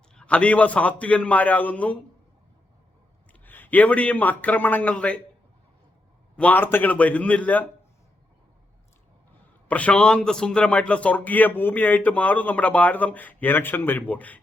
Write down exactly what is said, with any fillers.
അതീവ സാത്വികന്മാരാകുന്നു. എവിടെയും ആക്രമണങ്ങളുടെ വാർത്തകൾ വരുന്നില്ല. പ്രശാന്ത സുന്ദരമായിട്ടുള്ള സ്വർഗീയ ഭൂമിയായിട്ട് മാറും നമ്മുടെ ഭാരതം ഇലക്ഷൻ വരുമ്പോൾ.